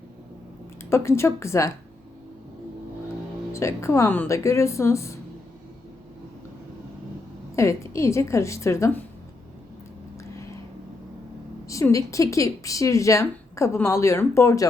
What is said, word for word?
Bakın çok güzel. Şöyle kıvamında görüyorsunuz. Evet, iyice karıştırdım. Şimdi keki pişireceğim. Kabıma alıyorum. Borcam